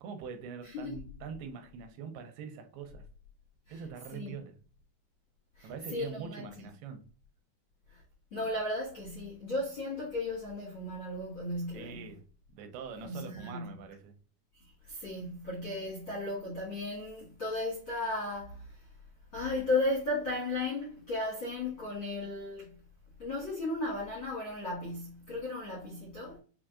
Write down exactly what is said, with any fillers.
¿Cómo puede tener tan, tanta imaginación para hacer esas cosas? Eso está re piola. Me parece sí, que tiene no mucha manches. imaginación. No, la verdad es que sí. Yo siento que ellos han de fumar algo cuando escriben. Sí, de todo, no o solo sea, fumar, me parece. Sí, porque está loco. También toda esta... Ay, toda esta timeline que hacen con el... No sé si era una banana o era un lápiz. Creo que era un lapicito.